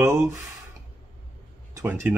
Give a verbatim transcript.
twelve twenty-nine.